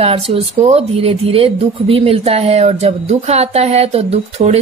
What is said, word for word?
प्रकार से उसको धीरे धीरे दुख भी मिलता है, और जब दुख आता है तो दुख थोड़े